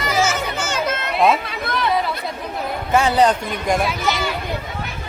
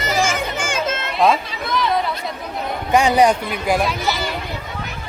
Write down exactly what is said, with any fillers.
काय आणलंय आज तुम्ही विकायला?